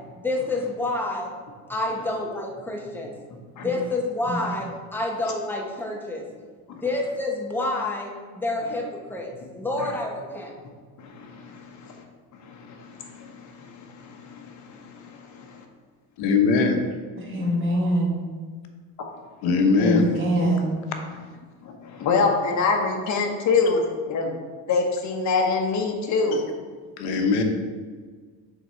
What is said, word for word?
This is why I don't like Christians. This is why I don't like churches. This is why they're hypocrites. Lord, I repent. Amen. Amen. Amen. Amen. Well, and I repent too. They've seen that in me too. Amen.